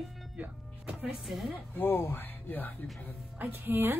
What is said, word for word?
Yeah. Can I sit in it? Whoa, yeah, you can. I can?